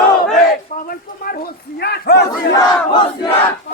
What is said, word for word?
पवन कुमार होशियार होशियार होशियार